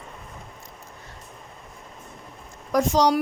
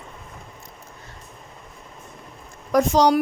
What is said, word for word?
Perform